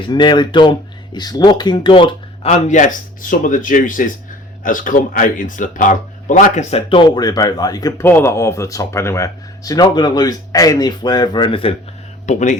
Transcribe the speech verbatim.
It's nearly done. It's looking good, and yes, some of the juices has come out into the pan. But like I said, don't worry about that. You can pour that over the top anyway, so you're not going to lose any flavour or anything. But we need